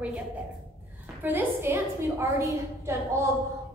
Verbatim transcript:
we get there. For this stance, we've already done all of